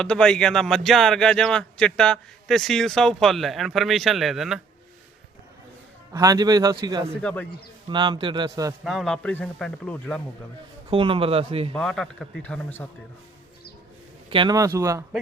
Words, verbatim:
ਦੁੱਧ ਬਾਈ ਕਹਿੰਦਾ ਮੱਝਾਂ ਵਰਗਾ ਜਮਾਂ ਚਿੱਟਾ ਤੇ ਸੀਲ ਸਾਊ ਫੁੱਲ ਹੈ। ਇਨਫੋਰਮੇਸ਼ਨ ਲੈ ਦੇਣਾ। ਹਾਂਜੀ ਬਾਈ ਸਤਿ ਸ਼੍ਰੀ ਅਕਾਲ। ਸਤਿ ਸ਼੍ਰੀ ਅਕਾਲ ਬਾਈ ਜੀ। ਨਾਮ ਤੇ ਐਡਰੈਸ ਦੱਸ। ਨਾਮ ਲਾਪਰੀ ਸਿੰਘ, ਪਿੰਡ ਭਲੂਰ, ਜ਼ਿਲ੍ਹਾ ਮੋਗਾ ਬਾਈ। ਫੋਨ ਨੰਬਰ ਦੱਸ ਦੇ। ਬਾਹਠ ਅੱਠ ਇਕੱਤੀ ਅਠਾਨਵੇਂ ਸੱਤ ਤੇਰਾਂ। ਕਿੰਨਵਾਂ ਸੂਆ?